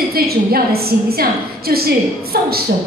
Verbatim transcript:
最主要的形象就是放手。